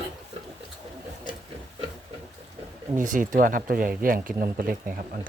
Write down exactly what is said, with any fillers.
มีสี่ตัวครับตัวใหญ่แย่งกินนมตัวเล็กนะครับอัน